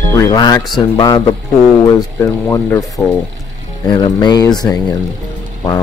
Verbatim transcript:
Relaxing by the pool has been wonderful and amazing, and